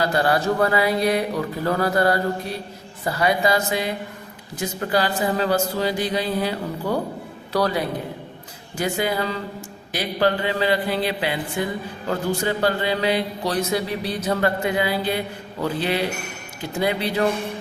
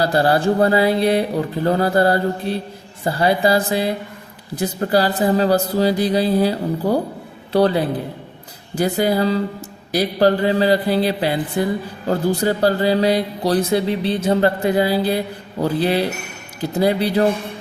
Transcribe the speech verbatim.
तराजू बनाएंगे और खिलौना तराजू की सहायता से जिस प्रकार से हमें वस्तुएं दी गई हैं उनको तोलेंगे। जैसे हम एक पलरे में रखेंगे पेंसिल और दूसरे पलरे में कोई से भी बीज हम रखते जाएंगे और ये कितने बीजों